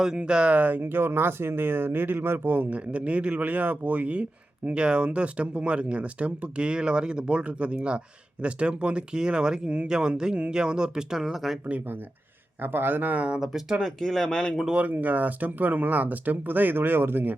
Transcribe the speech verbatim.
இந்த இங்கே ஒரு நாசி இந்த நீடில் மாதிரி போகுங்க. இந்த நீடில் வழியாக போய் இங்கே வந்து ஸ்டெம்ப்பு மாதிரி இருக்குங்க. இந்த ஸ்டெம்ப்பு கீழே வரைக்கும் இந்த போல்ட் இருக்குது பார்த்தீங்களா, இந்த ஸ்டெம்ப்பு வந்து கீழே வரைக்கும் இங்கே வந்து இங்கே வந்து ஒரு பிஸ்டன்லாம் கனெக்ட் பண்ணியிருப்பாங்க. அப்போ அது நான் அந்த பிஸ்டனை கீழே மேலே கொண்டு போகிற இங்கே ஸ்டெம்ப் வேணும்ல, அந்த ஸ்டெம்ப்பு தான் இது வழியாக வருதுங்க.